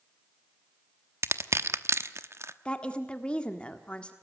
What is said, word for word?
That isn't the reason, though, honestly.